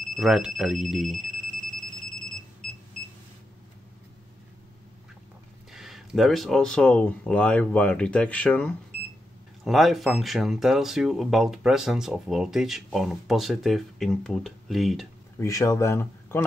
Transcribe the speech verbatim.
red L E D. There is also live wire detection. Live function tells you about presence of voltage on positive input lead. We shall then connect